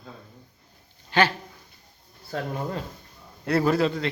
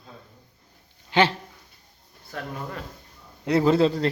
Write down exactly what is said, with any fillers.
হ্যাঁ স্যার মনে হয় এদিকে ঘুরে যাও তো দেখি।